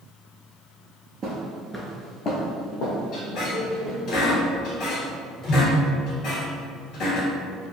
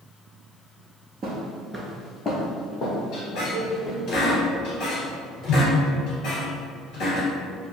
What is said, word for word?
(no speech)